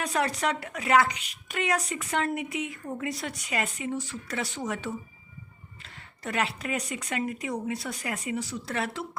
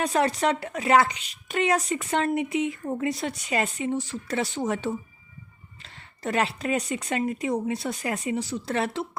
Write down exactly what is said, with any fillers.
સડસઠ રાષ્ટ્રીય શિક્ષણ નીતિ ઓગણીસો છ્યાસીનું સૂત્ર શું હતું? તો રાષ્ટ્રીય શિક્ષણ નીતિ ઓગણીસો છ્યાસીનું સૂત્ર હતું